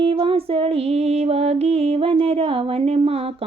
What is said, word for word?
વાંસળી વાગી વનરાવનમાં